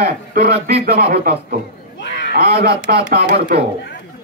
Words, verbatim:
तो रद्दीत जमा होत असतो. आज आता ताबडतोब